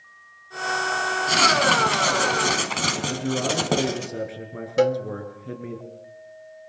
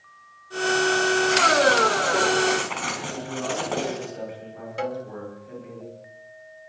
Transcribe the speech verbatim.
I do. I like the reception of my friend's work. Hit me